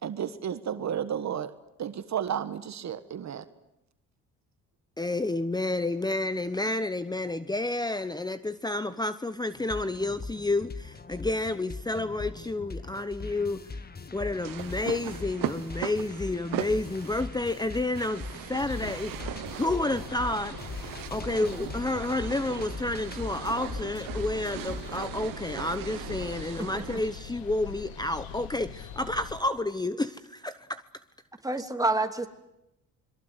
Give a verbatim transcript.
And this is the word of the Lord. Thank you for allowing me to share. Amen. Amen, amen, amen, and amen again. And at this time, Apostle Francine, I want to yield to you. Again, we celebrate you. We honor you. What an amazing, amazing, amazing birthday. And then on Saturday, who would have thought, okay, her, her living room was turned into an altar where, the, uh, okay, I'm just saying, in my case, she wore me out. Okay, Apostle, over to you. First of all, I just